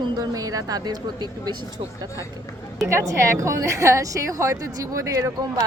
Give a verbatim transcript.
সুন্দর মেয়েরা তাদের প্রতি একটু বেশি ঝোঁকটা থাকে। ঠিক আছে, এখন সে হয়তো জীবনে এরকম